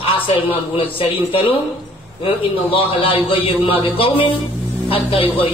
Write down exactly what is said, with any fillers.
asal mabunag sa rintano, inna Allah la yughayyiru ma biqaumin hatta yughayyiru